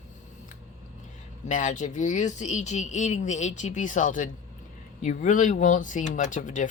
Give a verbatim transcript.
match. If you're used to eating, eating the H E B salted, you really won't see much of a difference.